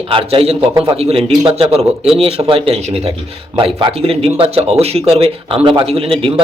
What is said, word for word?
আর চাইছেন কখন পাখিগুলির ডিম বাচ্চা করবো এ নিয়ে সবাই টেনশনে থাকি। ভাই পাখিগুলির ডিম বাচ্চা অবশ্যই করবে, আমরা পাখিগুলির ডিম